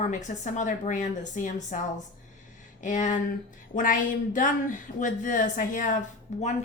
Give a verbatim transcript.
It's some other brand that Sam sells. And when I am done with this, I have one